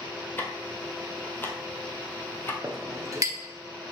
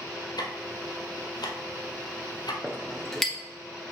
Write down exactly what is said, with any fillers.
(no speech)